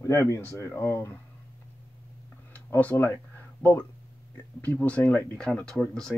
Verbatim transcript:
with that being said, um, also like, but people saying like they kind of twerk the same.